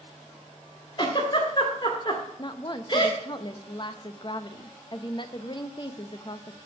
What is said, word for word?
Not once did his countenance relax its gravity as he met the grinning faces across the